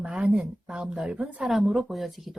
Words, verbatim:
많은 마음 넓은 사람으로 보여지기도